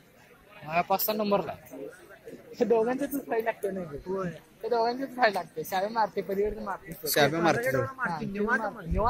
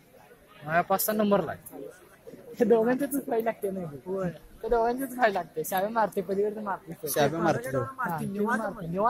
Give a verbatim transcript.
माझ्या पाच सहा नंबरला आहे. दोघांचेच फाईल लागते नाही दोघांचेच फाईल लागते. शाबे मारते पलीकडे मारते शाबे मारते.